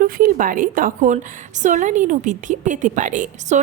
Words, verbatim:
Chlorophyll বাড়ে তখন solanine বৃদ্ধি পেতে পারে।